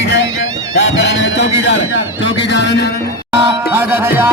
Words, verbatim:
चौकीदार चौकीदार